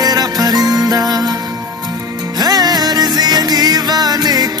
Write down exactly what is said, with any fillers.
तेरा परिंदा है अर्ज़ ये दीवाने